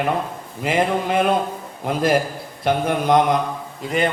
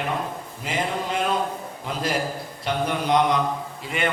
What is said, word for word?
மேலும் மேலும் வந்து சந்திரன் மாமா இதே